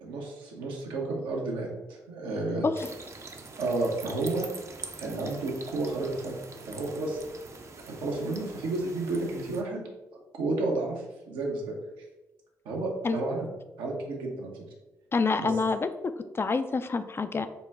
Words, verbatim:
نُص نُص كوكب الأرض مات آآ أوف! آه، فهو كان عنده قوة خارقة فجأة، فهو خلاص كان خلاص منه، ففي جزء كبير بيقول لك إن في واحد قوته أضعاف زانوس ده، فهو أنا هو عدد عدد كبير جدًا على فكرة، أنا بس أنا بس كنت عايزة أفهم حاجة.